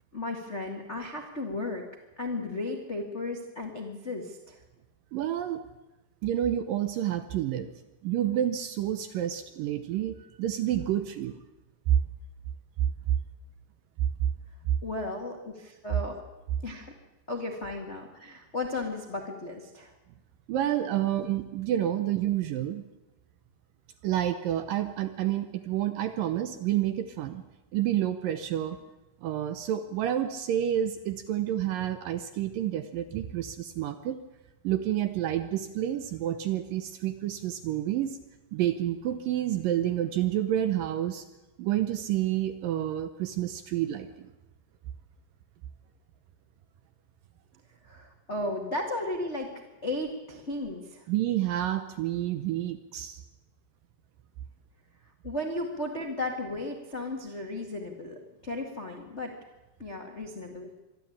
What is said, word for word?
My friend, I have to work and grade papers and exist. Well, you know, you also have to live. You've been so stressed lately. This will be good for you. Well, if, uh, okay, fine now. What's on this bucket list? Well, um, you know, the usual. Like, uh, I, I, I mean, it won't, I promise, we'll make it fun. It'll be low pressure. Uh, so, what I would say is it's going to have ice skating, definitely, Christmas market, looking at light displays, watching at least three Christmas movies, baking cookies, building a gingerbread house, going to see uh, Christmas tree lighting. Oh, that's already like eight things. We have three weeks. When you put it that way, it sounds reasonable. Terrifying, but yeah, reasonable.